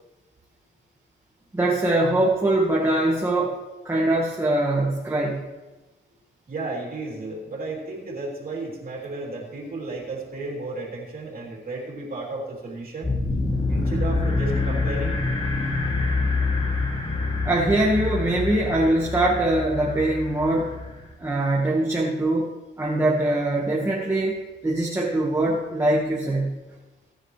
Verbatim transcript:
That's uh, hopeful, but also kind of uh, scary. Yeah, it is. uh, But I think that's why it's matter uh, that people like us pay more attention and try to be part of the solution instead of just complaining. I hear you. Maybe I will start uh, the paying more uh, attention to, and that uh, definitely register to word like you said.